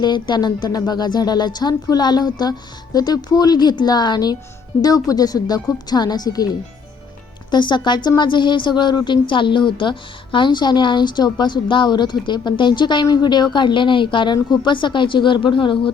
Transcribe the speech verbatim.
त्यानंतर बघा झाडाला छान फूल आलं होतं, तर ते फूल घेतलं आणि देवपूजासुद्धा खूप छान अशी केली. तर सकाळचं माझं हे सगळं रुटीन चाललं होतं. अंश आणि अंशचे पप्पासुद्धा आवरत होते, पण त्यांचे काही मी व्हिडिओ काढले नाही कारण खूपच सकाळची गडबड होत